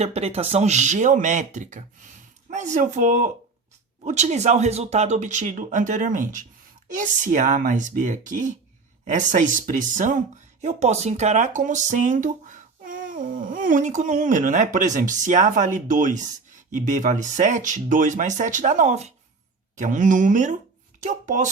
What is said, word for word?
interpretação geométrica, mas eu vou utilizar o resultado obtido anteriormente. Esse A mais B aqui, essa expressão, eu posso encarar como sendo um, um único número, né? Por exemplo, se A vale dois e B vale sete, dois mais sete dá nove, que é um número que eu posso